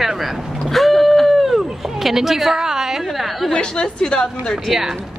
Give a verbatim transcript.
Camera. Woo! Canon T four I. Look at that. Look Wish list two thousand thirteen. Yeah.